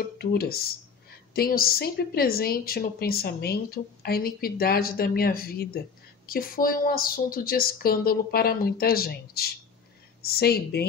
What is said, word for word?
torturas. Tenho sempre presente no pensamento a iniquidade da minha vida, que foi um assunto de escândalo para muita gente. Sei bem